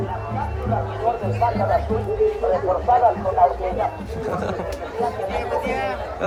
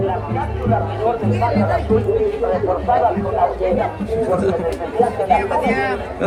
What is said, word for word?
La cápsula menor del Salta Azul, reforzada con la